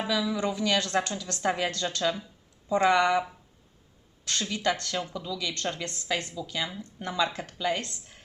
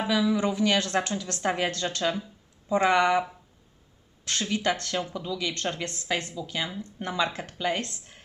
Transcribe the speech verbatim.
Chciałabym również zacząć wystawiać rzeczy. Pora przywitać się po długiej przerwie z Facebookiem na Marketplace.